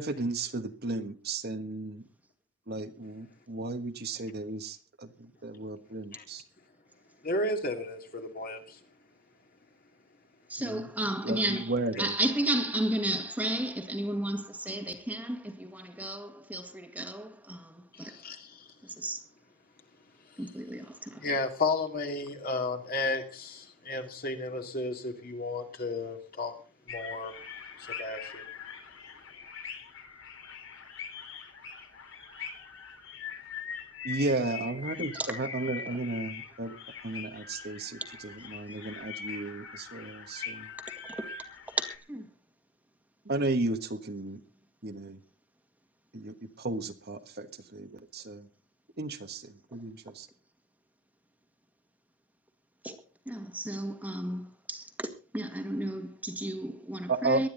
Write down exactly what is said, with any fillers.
evidence for the blimps, then, like, why would you say there is uh, there were blimps? There is evidence for the blimps. So um, again, I, I think I'm I'm going to pray. If anyone wants to say, they can. If you want to go, feel free to go. Um, but this is completely off topic. Yeah, follow me on X, M C Nemesis, if you want to talk more, Sebastian. Yeah, I'm ready. To, I'm gonna, I'm gonna, I'm gonna add Stacey if she doesn't mind. I'm gonna add you as well. So hmm. I know you were talking, you know, your, your poles apart effectively, but uh, interesting, really interesting. Yeah. So, um, yeah, I don't know. Did you want to pray? Uh,